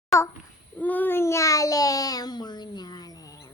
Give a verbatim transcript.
മുഞ്ഞാലേ മുഞ്ഞാലേ